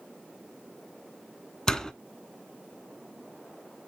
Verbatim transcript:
(no speech)